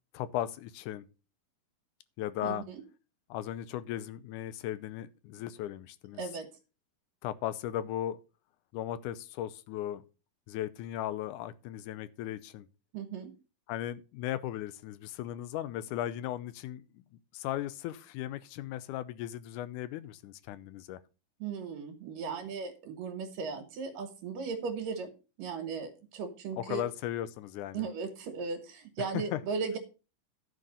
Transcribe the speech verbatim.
tapas için ya Hı da hı. az önce çok gezmeyi sevdiğinizi söylemiştiniz. Evet. Tapas ya da bu domates soslu, zeytinyağlı Akdeniz yemekleri için, Hı hı. hani, ne yapabilirsiniz? Bir sınırınız var mı? Mesela yine onun için sadece sırf yemek için mesela bir gezi düzenleyebilir misiniz kendinize? Hımm. Yani, gurme seyahati aslında yapabilirim. Yani, çok O kadar çünkü seviyorsunuz yani. Evet, evet. Yani, böyle